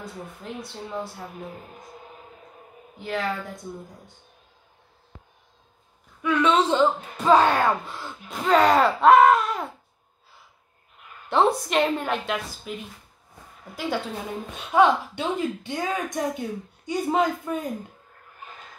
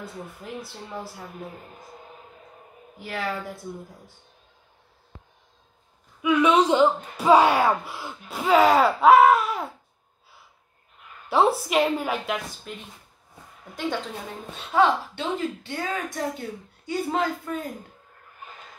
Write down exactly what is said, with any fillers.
Ones with faint symbols have no wings. Yeah, that's a mood house. Loser! Bam! Bam! Ah! Don't scare me like that, Spitty. I think that's what your name is. Ah! Don't you dare attack him! He's my friend!